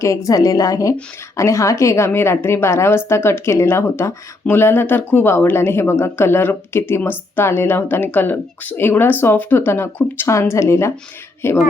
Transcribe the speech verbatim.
Cake झालेला आहे आणि हा केक आम्ही रात्री बारा वाजता कट केलेला होता. मुलाला तर खूप आवडला आणि हे बघा कलर किती मस्त आलेला होता आणि कलर एवढा सॉफ्ट होता ना, खूप छान झालेला. हे बघा